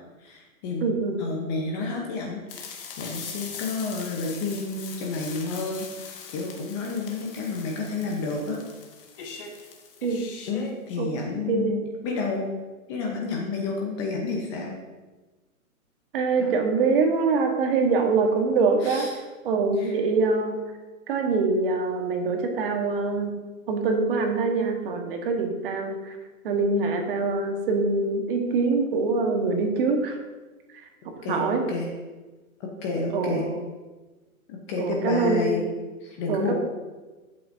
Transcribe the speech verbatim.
Thì, Ừm, ừm. ờ, mẹ nói hết với ảnh, dạ "Xin có lời khuyên cho mày nhiều hơn", kiểu, cũng nói luôn mấy cái cách mà mày có thể làm được á. Ừm, Ừm, ô thì ảnh kê. biết đâu biết đâu ảnh nhận mày vô công ty ảnh thì sao? Ê, Đó. trộm vía quá ha, tao hy vọng là cũng được á. Ừ, vậy, ờ, có gì, ờ, mày gửi cho tao, ơ, thông tin của anh đó nha, rồi để có gì tao tao liên hệ, tao, ơ, xin ý kiến của, ơ, người đi trước, học Ô kê, ô hỏi. kê. Ô kê, ô kê. Ồ. Ô kê, Ồ, bye cảm ơn bye, đừng có ồ, cám buồn.